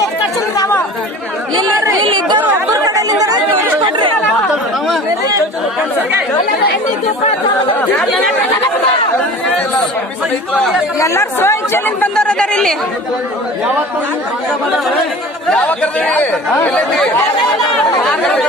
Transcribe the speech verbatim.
ಇಲ್ಲಿದ್ದವರು ಒಬ್ಬರ ಕಡೆಯಿಂದ ತೋರಿಸ್ಕೊಟ್ರಿ ಎಲ್ಲಾರು ಸ್ವ ಇಚ್ಛೆಲಿಂದ ಬಂದವ್ರ ಅದಾರ ಇಲ್ಲಿ.